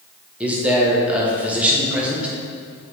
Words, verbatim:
Is there a physician present?